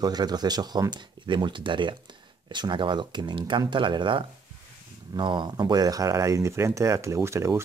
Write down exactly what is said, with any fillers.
pues retroceso home de multitarea. Es un acabado que me encanta, la verdad. No, no puede dejar a nadie indiferente, al que le guste, le guste.